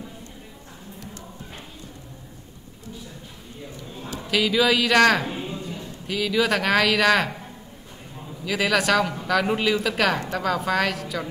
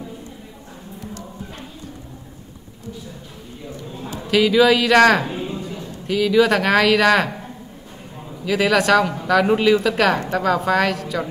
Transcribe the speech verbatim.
Thì đưa y ra, thì đưa thằng hai y ra. Như thế là xong. Ta nút lưu tất cả, ta vào file, chọn